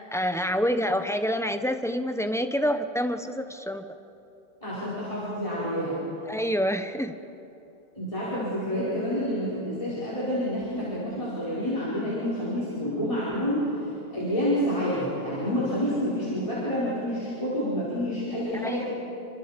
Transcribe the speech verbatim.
أ- اعوجها او حاجه، لا انا عايزاها سليمه زي ما هي كده واحطها مرصوصه في الشنطه. عشان تحافظي عليها. ايوه. انت عارفه الذكريات كمان اللي ما تتنساش ابدا، ان احنا كان واحنا صغيرين عندنا يوم الخميس كله معمول ايام سعاده. يعني يوم الخميس مفيش مذاكره، مفيش كتب، مفيش اي حاجه.